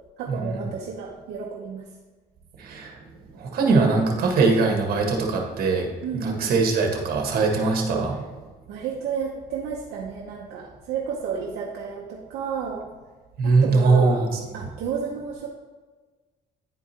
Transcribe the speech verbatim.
過去の私が喜びます。他にはなんかカフェ以外のバイトとかって学生時代とかされてました？割とやってましたね。なんかそれこそ居酒屋とか、あとはあ餃子のショップ